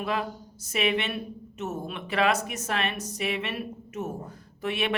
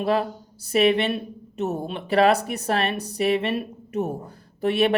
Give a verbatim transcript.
seven to cross की sign seven to, तो ये